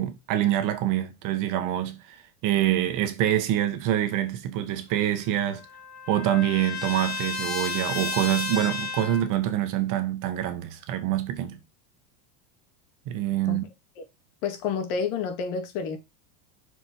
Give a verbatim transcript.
alinear la comida. Entonces, digamos, eh, especias, o sea, diferentes tipos de especias, o también tomate, cebolla, o cosas, bueno, cosas de pronto que no sean tan, tan grandes, algo más pequeño. Ok. Em, Pues como te digo, no tengo experiencia.